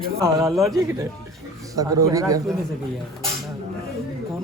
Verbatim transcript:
logic है सकरोरी क्या